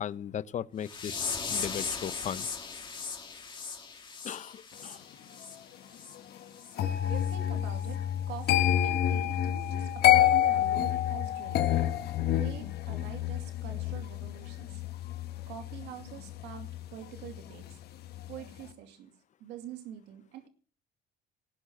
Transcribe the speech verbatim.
and that's what makes this debate so fun. If you think about it, coffee and tea, just apart from the role it has played, they've arrived as cultural revolutions. Coffee houses sparked political debates, poetry sessions, business meetings, and